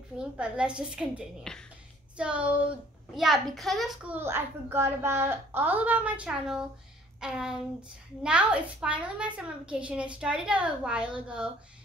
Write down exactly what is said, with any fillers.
green, but let's just continue. So yeah, because of school, I forgot about all about my channel, and now it's finally my summer vacation. It started a while ago,